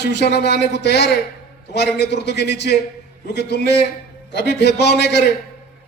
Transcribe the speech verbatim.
शिवसेना में आने को तैयार है तुम्हारे नेतृत्व के नीचे, क्योंकि तुमने कभी भेदभाव नहीं करे।